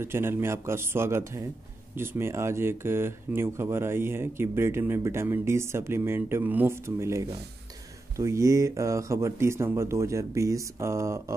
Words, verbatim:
Channel में आपका स्वागत है, जिसमें आज एक न्यू खबर आई है कि ब्रिटेन में विटामिन डी सप्लीमेंट मुफ्त मिलेगा। तो ये खबर तीस नवंबर दो हज़ार बीस